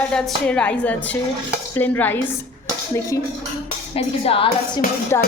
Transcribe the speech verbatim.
আছে, রাইস আছে, plain rice. দেখি এদিকে ডাল আছে, মুগ ডাল